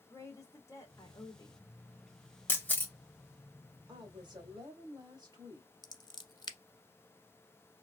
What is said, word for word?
Great is the debt I owe thee. I was eleven last week.